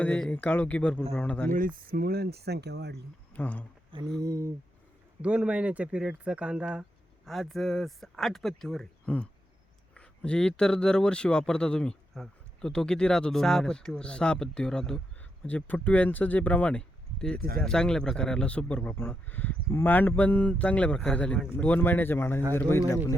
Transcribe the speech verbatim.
काळोखी भरपूर प्रमाणात आली, मुळीच मुळांची संख्या वाढली. हां आणि दोन महिन्याच्या पिरियडचा कांदा आज आठ पत्तीवर आहे. म्हणजे इतर दरवर्षी वापरता तुम्ही तो तो किती राहतो? दोन सहा पत्तीवर सहा पत्तीवर राहतो. म्हणजे फुटव्यांचं जे प्रमाण आहे ते चांगल्या प्रकारे आलं, सुपर प्रमाणात. मांड पण चांगल्या प्रकारे झाली दोन महिन्याच्या मांडाने जर बघितलं आपण.